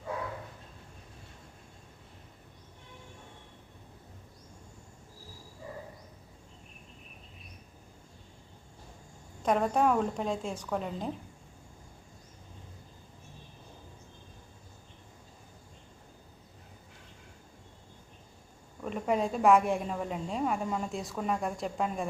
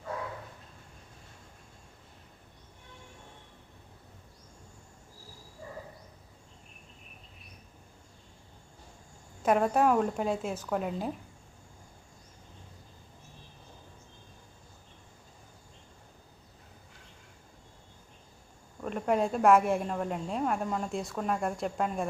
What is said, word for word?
తర్వాత ఉల్లిపాయలు అయితే వేసుకోవాలండి. ఉల్లిపాయలు అయితే బాగా ఎగనివ్వాలండి. అది మనం తీసుకున్నా కదా, చెప్పాను కదా